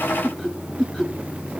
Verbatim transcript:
(no speech)